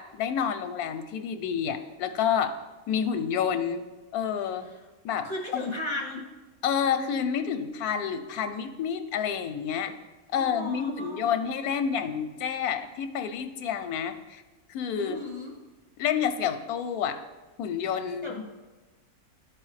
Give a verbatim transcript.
ได้นอนโรงแรมที่ดีๆอ่ะแล้วก็มีหุ่นยนต์เออแบบคือไม่ถึงพันเออคือไม่ถึงพันหรือพันนิดๆอะไรอย่างเงี้ยเออมีหุ่นยนต์ให้เล่นอย่างเจ้ที่ไปลี่เจียงนะคือเล่นกับเสี่ยวตู้อ่ะหุ่นยนต์